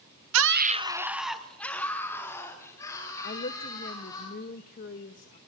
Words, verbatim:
I looked at him with new and curious